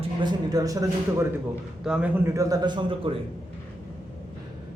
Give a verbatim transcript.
ঠিক আছে, নিউট্রালের সাথে যুক্ত করে দিব। তো আমি এখন নিউট্রাল তারটা সংযোগ করি।